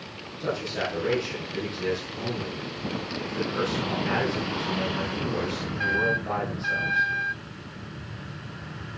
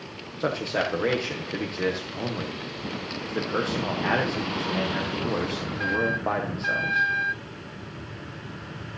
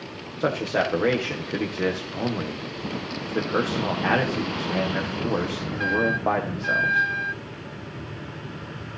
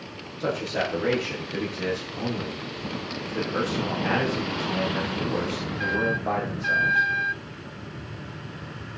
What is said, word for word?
Such a separation could exist only if the personal attitudes men have forced into the world by themselves.